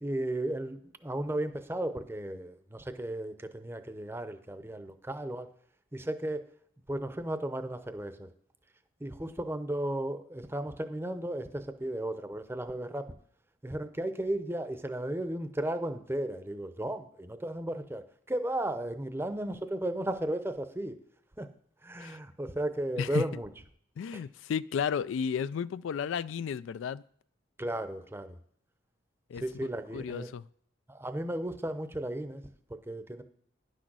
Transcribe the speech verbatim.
Y él aún no había empezado porque no sé qué, qué tenía que llegar, el que abría el local o algo. Y sé que pues nos fuimos a tomar unas cervezas. Y justo cuando estábamos terminando, este se pide otra, porque se las bebe rápido. Dijeron que hay que ir ya, y se la bebió de un trago entera. Y le digo, no, ¿y no te vas a emborrachar? ¿Qué va? En Irlanda nosotros bebemos las cervezas así. O sea que beben mucho. Sí, claro, y es muy popular la Guinness, ¿verdad? Claro, claro. Sí, Es sí, muy la Guinness. curioso. A mí me gusta mucho la Guinness porque tiene